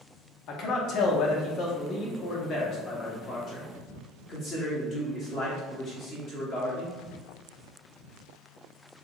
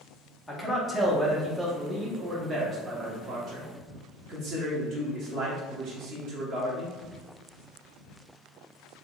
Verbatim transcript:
I cannot tell whether he felt relieved or embarrassed by my departure, considering the dubious light in which he seemed to regard me.